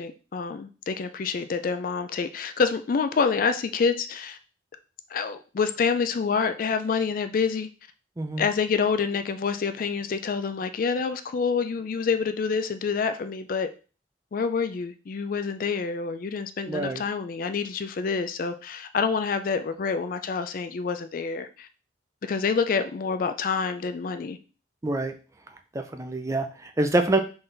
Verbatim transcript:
um, they can appreciate that their mom take. Because more importantly, I see kids uh, with families who are have money and they're busy. Mhm. As they get older and they can voice their opinions, they tell them like, "Yeah, that was cool. You you was able to do this and do that for me, but where were you? You wasn't there, or you didn't spend enough Right. time with me. I needed you for this." So I don't want to have that regret with my child saying you wasn't there because they look at more about time than money. Right. Definitely. Yeah. It's definitely